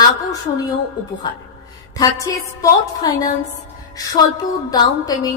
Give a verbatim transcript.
আকর্ষণীয় উপহার থাকছে স্পট ফাইন্যান্স, স্বল্প ডাউন পেমেন্ট